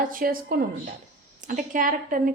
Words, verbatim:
చేసుకొని ఉండాలి. అంటే క్యారెక్టర్ని